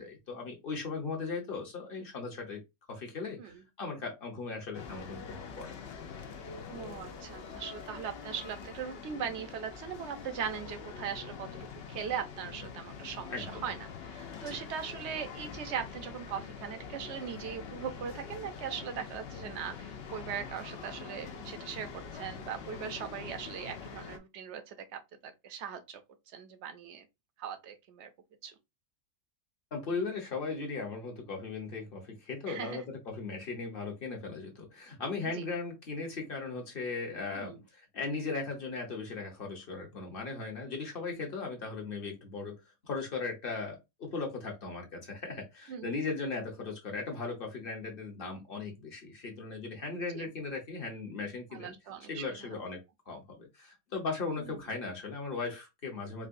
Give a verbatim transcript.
এই তো আমি ওই সময় ঘুমাতে যাই তো। সো এই সন্ধ্যা ছয় টায় কফি খেলে হুম। আমার কা আমার ঘুমে আসলে তেমন ঘুম প পড়ে না। ও আচ্ছা। আসলে তাহলে আপনি আসলে আপনি একটা রুটিন বানিয়ে ফেলেছেন এবং আপনি জানেন যে কোথায় আসলে কতটুকু খেলে আপনার আসলে তেমন একটা সমস্যা একদম। হয় না। তো জি। সেটা আসলে এই যে, যে আপনি যখন কফি খান এটা কি আসলে নিজেই উপভোগ করে থাকেন? নাকি আসলে দেখা যাচ্ছে যে না পরিবারের কারো সাথে আসলে সেটা শেয়ার করছেন বা পরিবারের সবারই আসলে একই ধরনের রুটিন রয়েছে দেখে আপনি তাকে সাহায্য করছেন যে বানিয়ে খাওয়াতে কিংবা এরকম কিছু? আ পরিবারের সবাই যদি আমার মতো কফি বিন থেকে কফি খেত, তাহলে তো একটা কফি মেশিনই ভালো কিনে ফেলা যেত। আমি হ্যান্ড জি। গ্রাইন্ড কিনেছি কারণ হচ্ছে আ হুম, অ্যা নিজের একার জন্য এত বেশি টাকা খরচ করার কোনো মানে হয় না। যদি সবাই খেত আমি তাহলে মেবি একটু বড় খরচ করার একটা উপলক্ষ থাকতো আমার কাছে। হ্যাঁ? হুম, নিজের জন্য এত খরচ করা। একটা ভালো কফি গ্রাইন্ডার এর দাম অনেক বেশি। সেই তুলনায় যদি হ্যান্ড জি। গ্রাইন্ডার কিনে রাখি, হ্যান্ড মেশিন তাহলে কিনলে আসলে অনেক সেগুলো সুবিধা আসলে হবে। অনেক কম হবে। তো বাসায় অন্য কেউ হুম। খায় না আসলে। আমার ওয়াইফ কে মাঝে, মাঝে